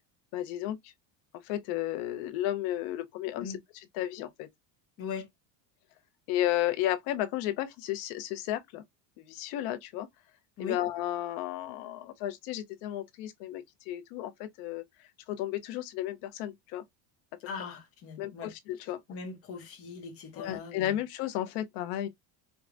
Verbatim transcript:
Bah, dis donc, en fait, heu, l'homme, heu, le premier homme, c'est Mmh. pas celui de ta vie, en fait. Ouais. Et heu et après, bah, comme j'avais pas fini ce ce ce cercle vicieux-là, tu vois? Et ben, Oui. enfin, tu sais, j'étais tellement triste quand il m'a quittée et tout. En fait, heu, je retombais toujours sur les mêmes personnes, tu vois? À peu près. Ah! Punaise, Même ouais. profil, tu vois? Même profil et Ouais cetera, et la mmh. même chose, en fait, pareil.